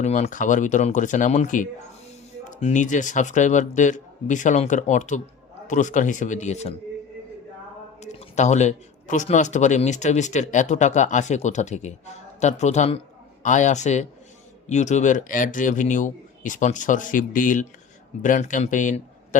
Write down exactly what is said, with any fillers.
পরিমাণ খাবার বিতরণ করেছেন, এমনকি নিজের সাবস্ক্রাইবারদের বিশাল অঙ্কের অর্থ পুরস্কার হিসেবে দিয়েছেন। তাহলে প্রশ্ন আসতে পারে, মিস্টার বিস্টের এত টাকা আসে কোথা থেকে? তার প্রধান আয় আসে ইউটিউবের add revenue, sponsorship deal, brand campaign,